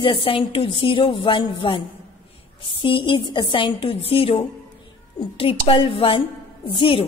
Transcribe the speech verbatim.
is assigned to zero, one, one. C is assigned to zero, triple one, zero.